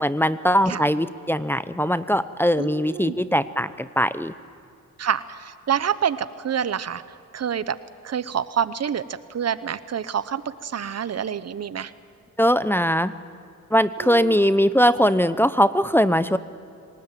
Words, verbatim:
เหมือนมันต้องใช้วิธียังไงเพราะมันก็เออมีวิธีที่แตกต่างกันไปค่ะแล้วถ้าเป็นกับเพื่อนล่ะคะเคยแบบเคยขอความช่วยเหลือจากเพื่อนไหมเคยขอคำปรึกษาหรืออะไรอย่างงี้มีไหมเยอะนะมันเคยมีมีเพื่อนคนหนึ่งก็เขาก็เคยมาช่วย